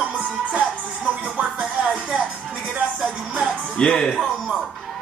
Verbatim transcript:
Yeah.